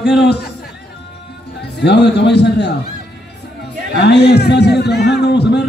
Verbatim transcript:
Y ahora de cabeza real. Ahí está, sigue trabajando, vamos a ver.